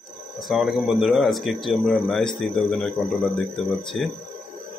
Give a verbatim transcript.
আসসালামু আলাইকুম বন্ধুরা, আজকে একটি আমরা নাইস থ্রি থাউজেন্ড এর কন্ট্রোলার দেখতে পাচ্ছি।